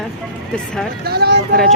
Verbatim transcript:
Deser.